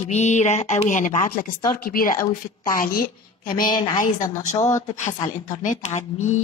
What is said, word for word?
كبيرة قوي، هنبعت لك ستار كبيرة قوي في التعليق. كمان عايزة النشاط، تبحث على الانترنت عن مين